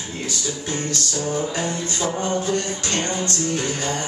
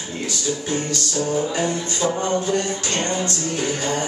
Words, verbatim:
Used to be so enthralled with pansy hat.